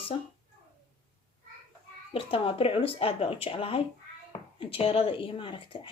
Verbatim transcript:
birtan waa bir culus aad baan u jeclahay anjeerada iyo maaragtay